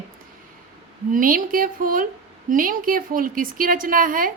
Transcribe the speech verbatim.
नीम के फूल नीम के फूल किसकी रचना है?